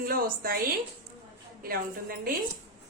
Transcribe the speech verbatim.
లో వస్తాయి. ఇలా ఉంటుందండి.